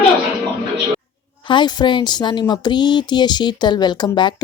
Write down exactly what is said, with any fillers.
Hi friends, ನಾನು ನಿಮ್ಮ ಪ್ರೀತಿಯ ಶೀತಲ್. Welcome back